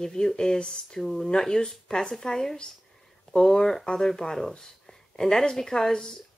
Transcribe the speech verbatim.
give you is to not use pacifiers or other bottles. And that is because